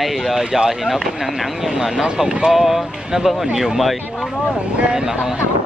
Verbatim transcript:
Giờ thì nó cũng nắng nắng nhưng mà nó không có, nó vẫn còn nhiều mây nên là không